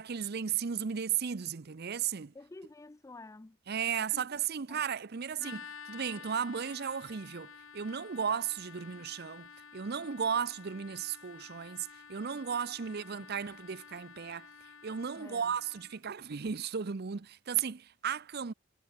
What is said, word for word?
aqueles lencinhos umedecidos, entendesse? Eu fiz isso, é. É, só que assim, cara, eu, primeiro assim, tudo bem, tomar banho já é horrível. Eu não gosto de dormir no chão, eu não gosto de dormir nesses colchões, eu não gosto de me levantar e não poder ficar em pé, eu não É. gosto de ficar na frente de todo mundo. Então, assim, acampar